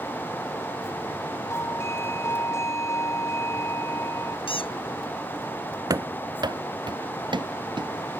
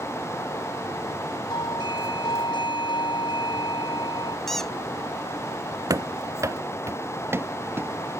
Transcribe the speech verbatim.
(no speech)